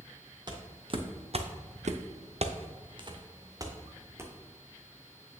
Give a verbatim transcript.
(no speech)